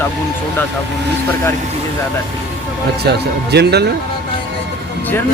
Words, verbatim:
साबुन, सोडा साबुन, इस प्रकार की चीज़ें ज़्यादा थी। अच्छा अच्छा, जनरल में जनरल